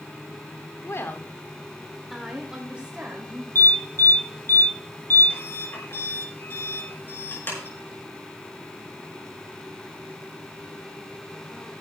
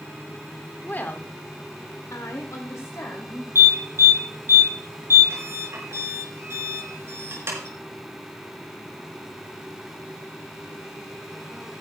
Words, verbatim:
Well, I understand.